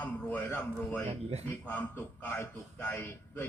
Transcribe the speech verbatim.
ร่ำรวยร่ำรวยมีความสุขกายสุขใจด้วย